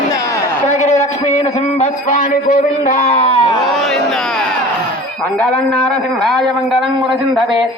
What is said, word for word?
Lakshmi Nrusimha Swamy Govinda Mangalam నారసింహాయ Mangalam గుణసింధవే